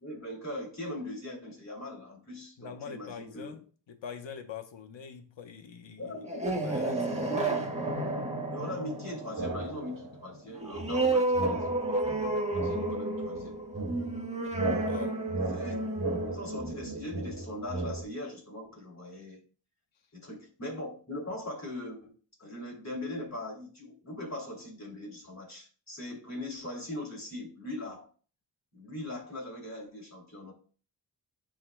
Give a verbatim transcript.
Oui, vainqueur. Qui est même deuxième? C'est Yamal, là, en plus. Donc, Normalement, tu les imagines Parisiens, que. les Parisiens, les Barcelonais, ils, pre- ils, ils- ils prennent la deuxième. Mais on a mis qui est troisième? Ils ont mis qui est troisième? Non, Martinez. C'est on a troisième. Ouais. C'est- Ils ont sorti des, j'ai vu des sondages là, c'est hier justement que je voyais des trucs. Mais bon, je ne pense pas que je ne, Dembélé n'est pas. il- Vous ne pouvez pas sortir Dembélé du son match. C'est prenez, choisissez notre cible. Lui là, lui là, qui n'a jamais gagné la Ligue des Champions. Non?